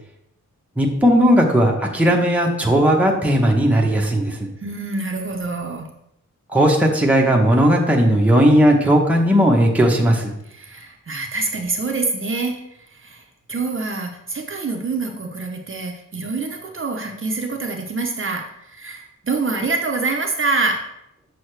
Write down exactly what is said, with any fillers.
日本文学は諦めや調和がテーマになりやすいんです。うーん、なるほど。こうした違いが物語の余韻や共感にも影響します。あー確かにそうですね。今日は世界の文学を比べていろいろなことを発見することができました。どうもありがとうございました。